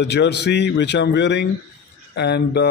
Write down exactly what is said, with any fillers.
The jersey which I'm wearing, and uh,